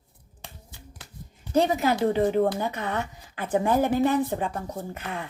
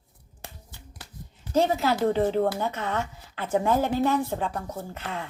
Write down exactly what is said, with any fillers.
นี่เป็นการดูโดยรวมนะคะอาจจะแม่นและไม่แม่นสำหรับบางคนค่ะ